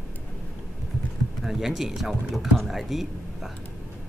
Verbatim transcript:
那严谨一下，我们就 count I D 吧。